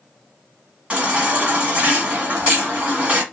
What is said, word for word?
(no speech)